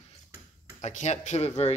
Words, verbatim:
I can't pivot very